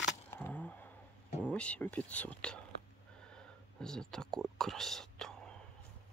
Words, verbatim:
восемь пятьсот за такую красоту.